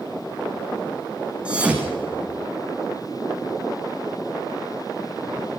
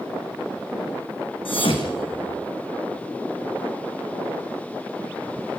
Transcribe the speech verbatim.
(no speech)